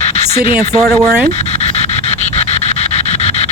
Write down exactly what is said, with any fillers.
city in Florida we're in?